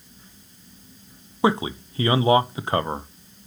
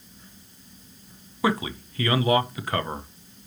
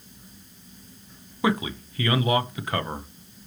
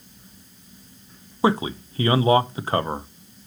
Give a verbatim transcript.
Quickly, he unlocked the cover.